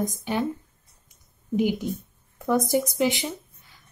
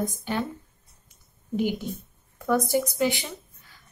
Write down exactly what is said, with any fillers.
plus m dt. First expression,